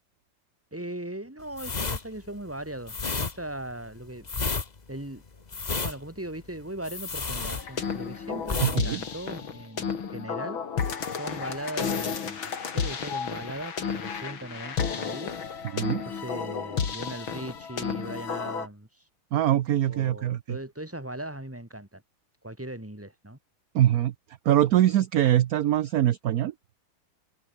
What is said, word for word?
Eh, no, es que pasa que soy muy variado. Me gusta lo que... El, bueno, como te digo, viste, voy variando porque lo que siempre me encantó en general son baladas de baladas que representan a Lionel Richie, Bryan Adams. Ah, ok, ok, ok. okay. Todas esas baladas a mí me encantan. Cualquiera en inglés, ¿no? Uh-huh. Pero tú dices que estás más en español.